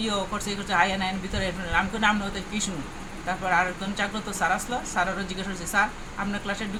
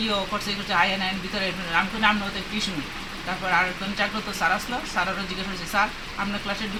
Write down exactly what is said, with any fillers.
ইয়ে করছে করছে আয় না ভিতরে আমি কোনো নাম হতে কৃষ্ণ তারপর আর কোন চাকরি তো স্যার আসলো স্যারেরও জিজ্ঞেস করছে স্যার আপনার ক্লাসে